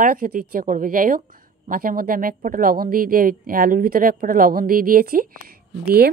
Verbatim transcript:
আরও খেতে ইচ্ছা করবে। যাই হোক, মাছের মধ্যে আমি এক ফোঁটা লবণ দিয়ে দিয়ে আলুর ভিতরে এক ফোঁটা লবণ দিয়ে দিয়েছি, দিয়ে